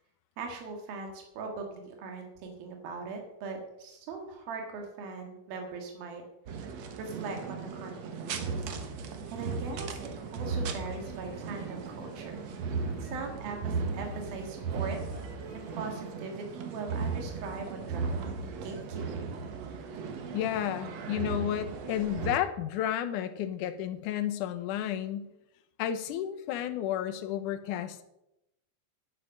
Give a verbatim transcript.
Casual fans probably aren't thinking about it, but some hardcore fan members might reflect on the content. And I guess it also varies by fandom culture. Some emph- emphasize support and positivity, while others thrive on drama and gatekeeping. Yeah, you know what? And that drama can get intense online. I've seen fan wars over cast